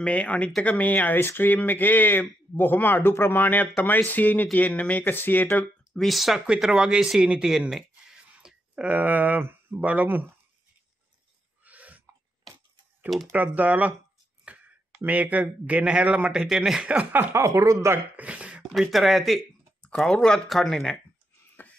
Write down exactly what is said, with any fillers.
මේ අනිත් එක මේ අයිස්ක්‍රීම් එකේ බොහොම අඩු ප්‍රමාණයක් තමයි සීනි තියෙන්නේ. මේක සියයට විස්සක් විතර වගේ සීනි තියෙන්නේ. බලමු. චුට්ටක් දාලා මේක ගෙනහැරලා මට හිතෙන්නේ අවුරුද්දක් විතර ඇති. කවුරුවත් කන්නේ නැහැ.